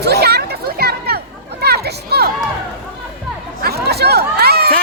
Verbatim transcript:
Susi Arda, Susi Arda. Udah, atas kok. Atas kok.